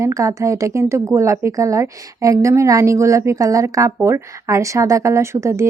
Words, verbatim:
কাঁথা, এটা কিন্তু গোলাপি কালার, একদমই রানী গোলাপি কালার কাপড় আর সাদা কালার সুতা দিয়ে